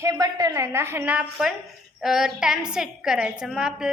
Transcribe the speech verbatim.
हे बटन आहे ना, ह्यांना आपण टाइम सेट करायचं. मग आपल्याला